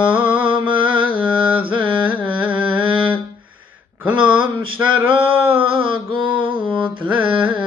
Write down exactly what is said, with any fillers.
کلانشترا گوتله